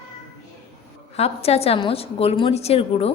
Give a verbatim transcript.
half চা চামচ গোলমরিচের গুঁড়ো,